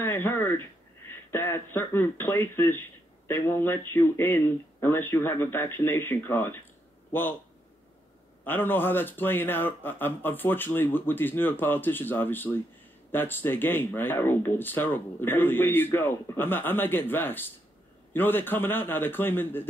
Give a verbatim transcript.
I heard that certain places, they won't let you in unless you have a vaccination card. Well, I don't know how that's playing out. Uh, unfortunately, with, with these New York politicians, obviously, that's their game, right? It's terrible. It's terrible. It really is. Everywhere you go. I'm not, I'm not getting vaxxed. You know, they're coming out now. They're claiming that